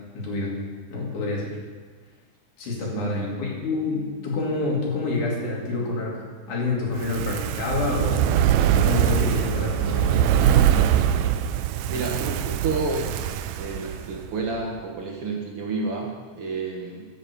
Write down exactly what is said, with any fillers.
tuyo, ¿no? Podría ser. Sí, está padre. Oye, ¿tú, tú, cómo, ¿tú cómo llegaste a tiro con arco? ¿Alguien de tu familia lo practicaba o Mira, justo en la escuela o colegio en el que yo iba, eh,